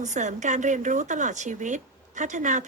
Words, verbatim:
ส่งเสริมการเรียนรู้ตลอดชีวิตพัฒนา